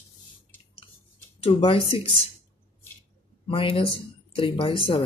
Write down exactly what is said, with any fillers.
two by six minus three by seven.